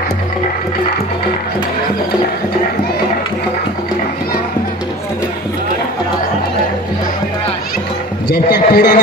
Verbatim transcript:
जब तक पूरा